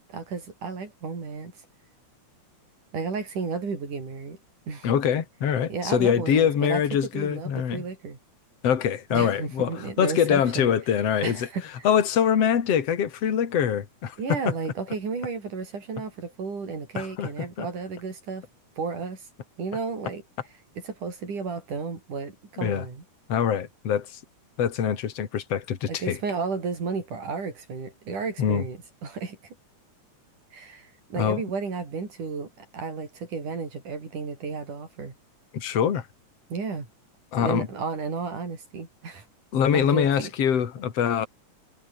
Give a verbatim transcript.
Because uh, I like romance. Like, I like seeing other people get married. Okay. All right. Yeah, I So the love idea of weddings, but I marriage is typically good. love All the free right. liquor. Okay. All right. Well, And the let's get down to reception. it then. All right. It's oh, it's so romantic. I get free liquor. Yeah, like, okay, can we hurry up for the reception now for the food and the cake and ev all the other good stuff for us? You know, like, it's supposed to be about them, but come Yeah. on. All right. That's that's an interesting perspective to Like, they spent take. all of this money for our experience, our Hmm. experience. Like, like every Oh, wedding I've been to, I like took advantage of everything that they had to offer. sure. Yeah, in Um, on in all honesty, let me not let me guilty. ask you about